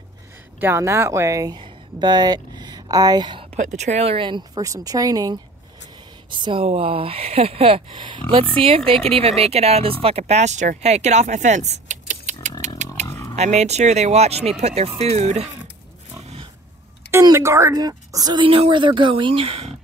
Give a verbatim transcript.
down that way, but I put the trailer in for some training. So, uh, let's see if they can even make it out of this fucking pasture. Hey, get off my fence. I made sure they watched me put their food in the garden so they know where they're going.